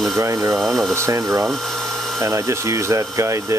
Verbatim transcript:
the grinder on or the sander on, and I just use that guide there.